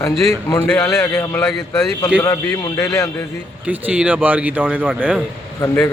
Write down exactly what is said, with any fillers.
ਹਾਂਜੀ ਮੁੰਡੇ ਵਾਲੇ ਆ ਕੇ ਹਮਲਾ ਕੀਤਾ ਜੀ। ਪੰਦਰਾਂ ਵੀਹ ਮੁੰਡੇ ਲਿਆਂਦੇ ਸੀ। ਕਿਸ ਚੀਜ਼ ਨਾਲ ਬਾਹਰ ਕੀਤਾ ਉਹਨੇ ਤੁਹਾਡੇ? ਖੰਡੇ